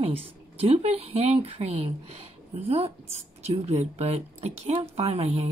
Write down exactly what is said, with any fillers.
My stupid hand cream. It's not stupid, but I can't find my hand